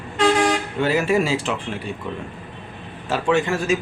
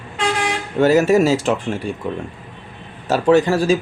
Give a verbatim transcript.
এবার এখান থেকে নেক্সট অপশনে ক্লিক করবেন। তারপর এখানে যদি